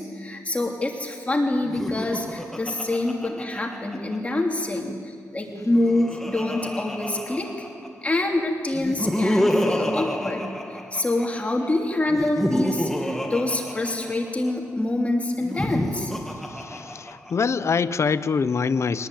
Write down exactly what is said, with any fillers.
So it's funny because the same could happen in dancing. Like move don't always click and routines can feel awkward. So how do you handle these those frustrating moments in dance? Well, I try to remind myself